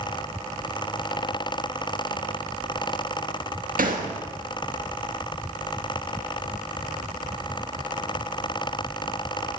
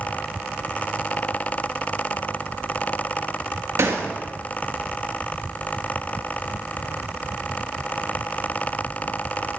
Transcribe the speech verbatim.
(no speech)